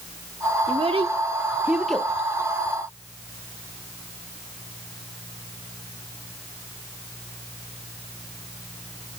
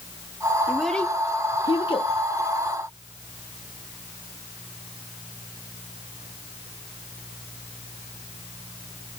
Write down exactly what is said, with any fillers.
You ready? Here we go.